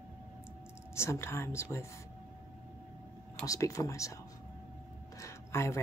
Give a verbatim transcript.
sometimes with, I'll speak for myself, I